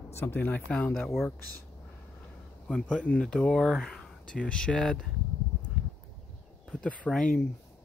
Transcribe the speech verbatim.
Something I found that works when putting the door to your shed. Put the frame